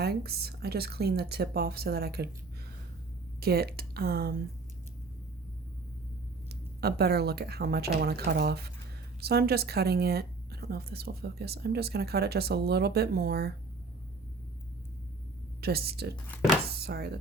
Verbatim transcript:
bags. I just cleaned the tip off so that I could get um, a better look at how much I want to cut off. So I'm just cutting it. I don't know if this will focus. I'm just going to cut it just a little bit more. Just to, sorry, the